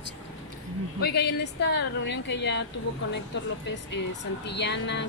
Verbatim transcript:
Oiga, y en esta reunión que ya tuvo con Héctor López eh, Santillana,